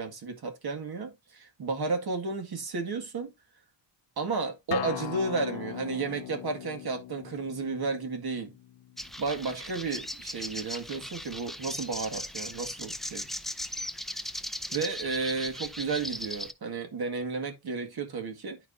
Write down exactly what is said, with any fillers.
bir tat gelmiyor. Baharat olduğunu hissediyorsun ama o acılığı vermiyor. Hani yemek yaparken ki attığın kırmızı biber gibi değil. Ba- başka bir şey geliyor. Yani diyorsun ki bu nasıl baharat ya, nasıl bir şey. Ve e, çok güzel gidiyor. Hani deneyimlemek gerekiyor tabii ki.